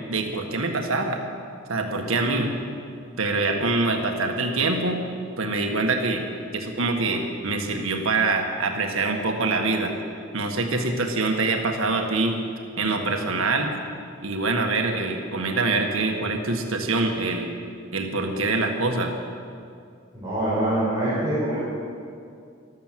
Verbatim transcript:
de por qué me pasaba, o sea, por qué a mí. Pero ya con el pasar del tiempo, pues me di cuenta que, que eso como que me sirvió para apreciar un poco la vida. No sé qué situación te haya pasado a ti en lo personal. Y bueno, a ver, eh, coméntame a ver qué, cuál es tu situación, el, el porqué de la cosa. No, hermano, no es que